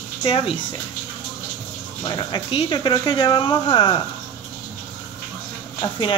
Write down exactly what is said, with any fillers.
te avise. Bueno, aquí yo creo que ya vamos a, a finalizar.